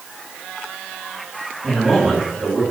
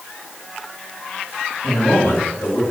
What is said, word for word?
In a moment, the